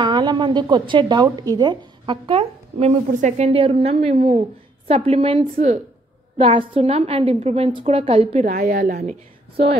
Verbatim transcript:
చాలా మందికి వచ్చే డౌట్ ఇదే, అక్క మేము ఇప్పుడు సెకండ్ ఇయర్ ఉన్నాం, మేము సప్లిమెంట్స్ రాస్తున్నాం అండ్ ఇంప్రూవ్మెంట్స్ కూడా కలిపి రాయాలని. సో